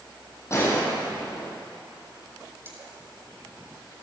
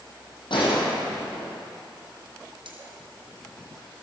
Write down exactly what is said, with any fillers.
(no speech)